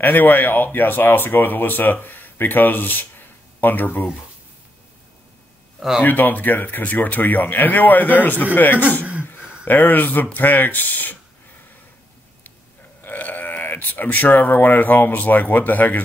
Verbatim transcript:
Anyway, I'll, yes, I also go with Alyssa because underboob. Oh. You don't get it because you're too young. Anyway, there's the picks. There's the picks. Uh, I'm sure everyone at home is like, what the heck is